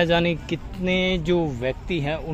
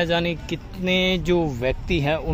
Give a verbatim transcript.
जाने कितने जो व्यक्ति हैं